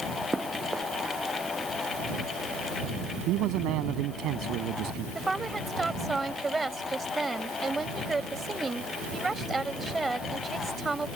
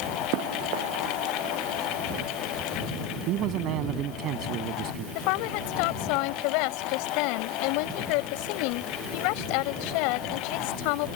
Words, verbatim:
He was a man of intense religious conviction. The farmer had stopped sawing to rest just then, and when he heard the singing, he rushed out of the shed and chased Tom